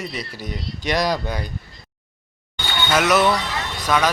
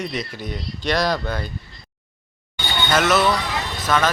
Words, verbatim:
देख रही है क्या भाई। हेलो साढ़ा